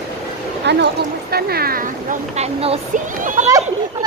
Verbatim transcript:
Ano, kumusta na? Long time no see!